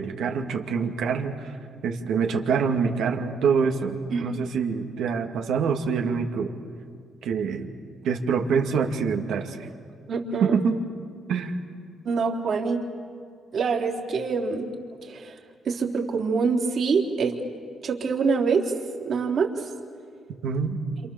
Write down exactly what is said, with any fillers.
el carro, choqué un carro, este, me chocaron mi carro, todo eso. No sé si te ha pasado o soy el único que, que es propenso a accidentarse. Mm, mm. No, Juani, la verdad es que mm, es súper común, sí, eh, choqué una vez nada más. Ujú.